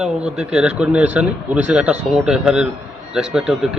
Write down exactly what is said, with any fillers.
ওদেরকে অ্যারেস্ট করে নিয়ে এসেছেন পুলিশের একটা সমোটো এফআইআর রেসপেক্টে ওদেরকে